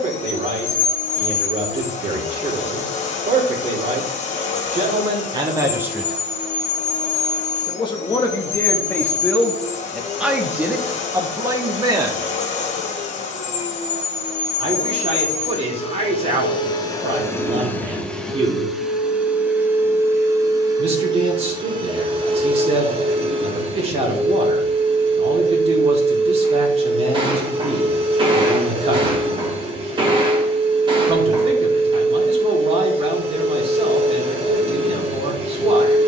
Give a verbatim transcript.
Perfectly right, he interrupted very cheerily. Perfectly right. Gentlemen and a magistrate. There wasn't one of you dared face Bill, and I did it, a blind man. I wish I had put his eyes out, cried the blind man to you. Mister Dance stood there, as he said, like a fish out of water, and all he could do was to dispatch a man to three down the cut. Come to think of it, I might as well ride round there myself and take him for squire.